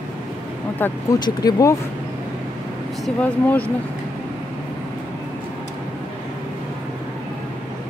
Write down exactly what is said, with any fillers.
Вот так, куча грибов всевозможных.